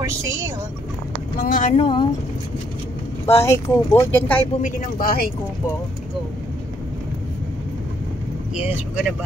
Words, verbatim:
For sale. Mga ano, bahay kubo. Diyan tayo bumili ng bahay kubo. Go. Yes, we're gonna buy